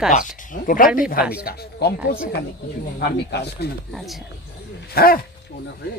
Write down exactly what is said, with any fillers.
Caste, টোটালটাই vermi caste, compost খালি vermi caste. আচ্ছা হ্যাঁ